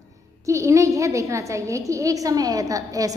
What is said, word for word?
कि इन्हें यह देखना चाहिए कि एक समय ऐसा